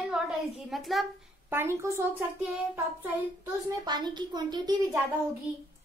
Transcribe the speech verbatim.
Water easily मतलब पानी को सोख सकती है टॉप सॉइल, तो उसमें पानी की क्वांटिटी भी ज्यादा होगी।